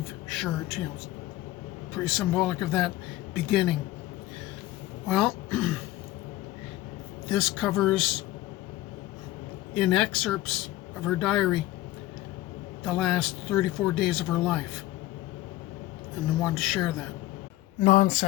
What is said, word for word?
shirt, you know, pretty symbolic of that beginning. Well, this covers, in excerpts of her diary, the last thirty-four days of her life. And I wanted to share that. Nonsense.